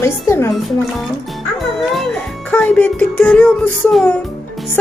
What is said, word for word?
İstemiyor musun ama? Ama böyle. Kaybettik, görüyor musun?